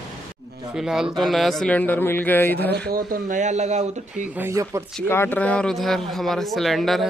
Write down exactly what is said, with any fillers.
फिलहाल तो नया सिलेंडर मिल गया इधर। तो तो नया लगा वो तो ठीक। भैया पर्ची काट रहे हैं और उधर हमारा सिलेंडर है।